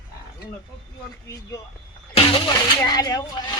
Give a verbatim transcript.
Ano na to? Yung video. Ayaw, ayaw, ayaw.